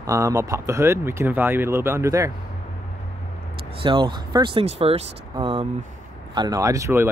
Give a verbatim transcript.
Um, I'll pop the hood and we can evaluate a little bit under there. So first things first, um, I don't know, I just really like